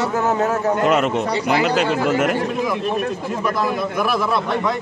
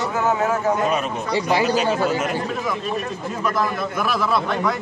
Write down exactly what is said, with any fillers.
थोड़ा रुको, जरा जरा भाई भाई